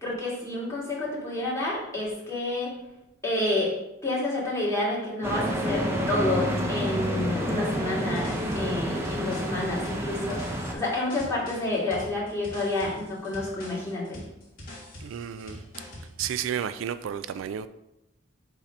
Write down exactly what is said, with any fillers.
Creo que si un consejo te pudiera dar es que, eh, tienes que hacerte la idea de que no vas a hacer todo en una semana, eh, en dos semanas incluso. O sea, hay muchas partes de, de la ciudad que yo todavía no conozco, imagínate. Mm, sí, sí, me imagino por el tamaño.